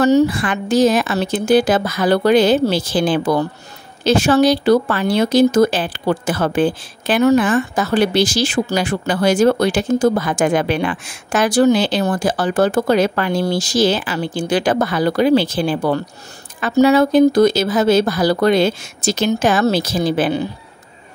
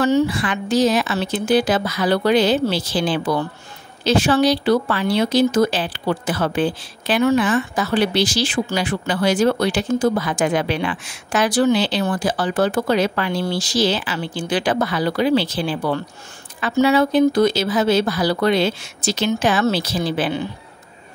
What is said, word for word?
এখন হাত দিয়ে আমি কিন্তু এটা ভালো করে মেখে নেব। এর সঙ্গে একটু পানিও কিন্তু অ্যাড করতে হবে, কেননা তাহলে বেশি শুকনা শুকনা হয়ে যাবে, ওইটা কিন্তু ভাজা যাবে না। তার জন্য এর মধ্যে অল্প অল্প করে পানি মিশিয়ে আমি কিন্তু এটা ভালো করে মেখে নেব। আপনারাও কিন্তু এভাবেই ভালো করে চিকেনটা মেখে নেবেন।